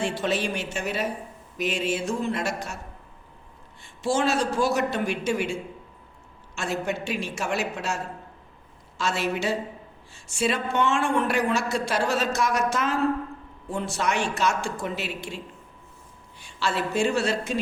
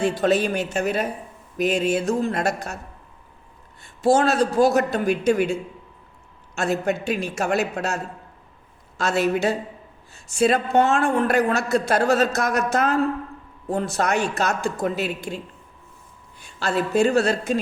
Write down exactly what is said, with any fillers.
அதை தொலையுமே தவிர வேறு எதுவும் நடக்காது. போனது போகட்டும், விட்டு விடு. அதை பற்றி நீ கவலைப்படாது. அதை விட சிறப்பான ஒன்றை உனக்கு தருவதற்காகத்தான் உன் சாயி காத்து கொண்டிருக்கிறேன். அதை பெறுவதற்கு